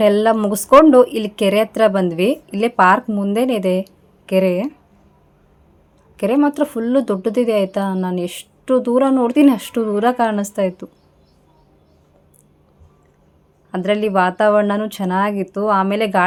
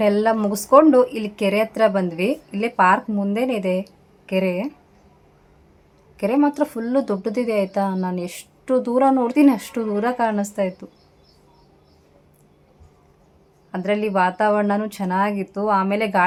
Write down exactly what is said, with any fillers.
ಎಲ್ಲ ಮುಗಿಸ್ಕೊಂಡು ಇಲ್ಲಿ ಕೆರೆ ಹತ್ರ ಬಂದ್ವಿ. ಇಲ್ಲೇ ಪಾರ್ಕ್ ಮುಂದೆನೇ ಇದೆ ಕೆರೆ. ಕೆರೆ ಮಾತ್ರ ಫುಲ್ಲು ದೊಡ್ಡದಿದೆ ಆಯಿತಾ. ನಾನು ಎಷ್ಟು ದೂರ ನೋಡ್ತೀನಿ ಅಷ್ಟು ದೂರ ಕಾಣಿಸ್ತಾ ಇತ್ತು. ಅದರಲ್ಲಿ ವಾತಾವರಣನೂ ಚೆನ್ನಾಗಿತ್ತು. ಆಮೇಲೆ ಗಾ